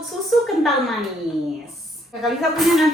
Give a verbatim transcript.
susu kental manis. Kak Kalisa punya nanti